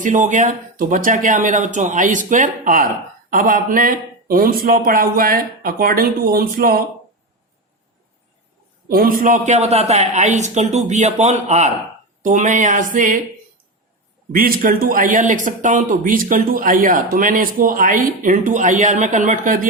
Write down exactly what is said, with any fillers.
Cancel हो गया, तो बचा क्या मेरा बच्चों, आई स्क्वायर आर। अब आपने ओम्स लॉ पढ़ा हुआ है, according to Ohm's law, Ohm's law क्या बताता है, I equal to be upon are. तो मैं यहां से B equal to I R लिख सकता हूं, तो B equal to I R, तो मैंने इसको आई इंटू आई आर में कन्वर्ट कर दिया।